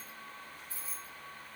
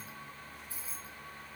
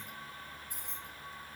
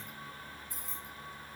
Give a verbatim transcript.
(no speech)